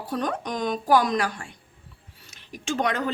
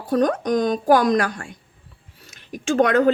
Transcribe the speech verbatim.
কখনো কম না হয়। একটু বড় হলে